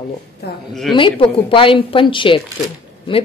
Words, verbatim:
Так. Мы покупаем панчетту. Мы